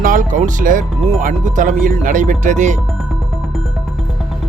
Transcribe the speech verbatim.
முன்னாள் கவுன்சிலர் மு அன்பு தலைமையில் நடைபெற்றது.